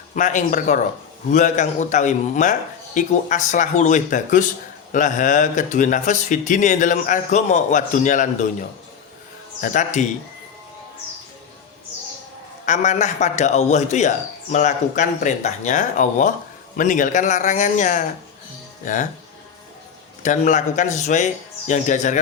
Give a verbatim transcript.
ma ing perkara huwa kang utawi ma iku aslahu luwih bagus laha kedua nafas fidine dalam agama wa dunya lan donya. Nah tadi amanah pada Allah itu ya melakukan perintahnya Allah, meninggalkan larangannya ya, dan melakukan sesuai yang diajarkan